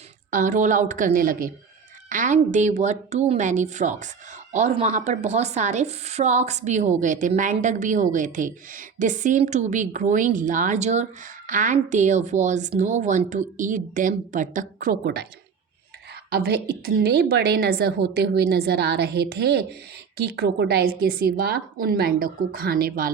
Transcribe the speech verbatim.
Roll out करने लगे। And they were to many frogs, और वहाँ पर बहुत सारे फ्रॉग्स भी हो गए थे, मेंढक भी हो गए थे। दे seem to be growing larger and there was no one to eat them but the crocodile. अब वह इतने बड़े नज़र होते हुए नज़र आ रहे थे कि क्रोकोडाइल के सिवा उन मेंढक को खाने वाला